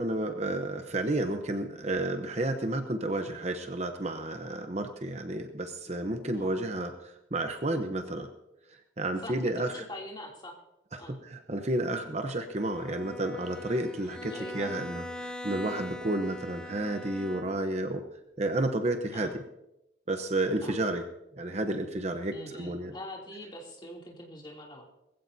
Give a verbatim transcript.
أنا آآ فعليًا ممكن آآ بحياتي ما كنت أواجه هاي الشغلات مع آه، مرتي يعني، بس آه، ممكن إمم، باواجهها مع إخواني مثلًا. يعني في صح، لي أخ بتكتشف عينات صح، آه، أنا في لي أخ ما باعرفش أحكي معه، يعني مثلًا على طريقة اللي حكيت لِك إياها إنه إنه الواحد بيكون مثلًا هادي ورايق و آآ أنا طبيعتي آه، هادي، بس آه، آه، انفجاري، يعني هادي الانفجاري هيك إمم، إمم، بسموني يعني. هادي بس يمكن تنفجر مرّة واحدة،